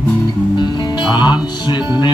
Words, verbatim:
I'm sitting in